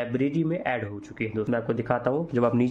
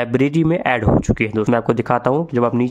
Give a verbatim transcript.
Library में add हो चुकी है। दोस्तों मैं आपको दिखाता हूँ, जब आप नीचे